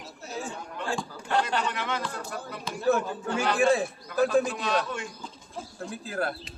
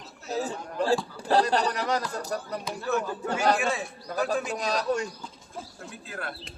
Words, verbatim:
Bakit ako naman, nasa tatlong mundo. Tumitira eh. Nakatatlo nga ako eh. Tumitira.